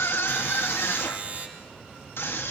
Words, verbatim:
(no speech)